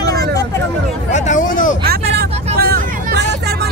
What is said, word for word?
Falta uno. Ah, pero puedo, puedo ser